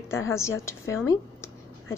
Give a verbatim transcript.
that has yet to fail me. I